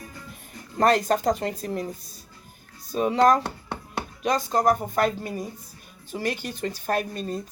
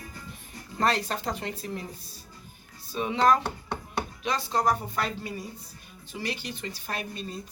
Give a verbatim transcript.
Now it's after twenty minutes. So now just cover for five minutes to make it twenty-five minutes.